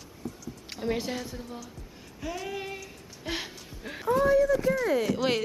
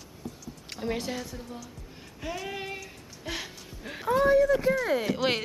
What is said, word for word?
Amir, say hi to the vlog. Hey. Oh, you look good. Wait.